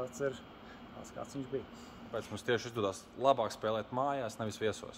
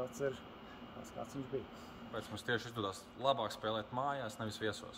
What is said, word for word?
Tas ir tās kāds viņš bija. Pēc mums tieši izdodas labāk spēlēt mājās, nevis viesos.